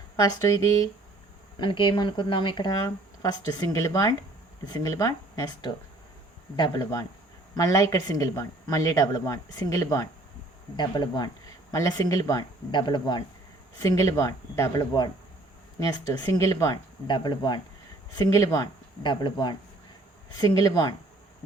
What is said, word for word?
first ఇది మనకి ఏమనుకుందాం, ఇక్కడ first single bond, single bond, next double bond, మళ్ళీ ఇక్కడ సింగిల్ బాండ్, మళ్ళీ double bond, single bond, double bond, మళ్ళీ single bond, double bond, single bond, double bond, next single bond, double bond, single bond, double bond, single bond,